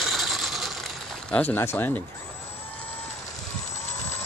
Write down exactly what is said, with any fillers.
That was a nice landing.